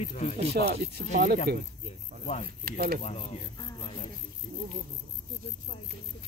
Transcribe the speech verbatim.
It's, uh, it's palak. One, one here, one here.